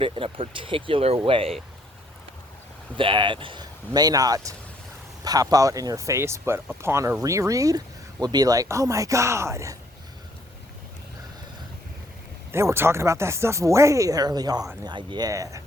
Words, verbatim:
it in a particular way that may not pop out in your face, but upon a reread would be like, oh my God, they were talking about that stuff way early on. Like, yeah.